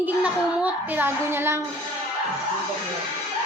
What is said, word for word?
Hindi nakumot, tinago niya lang.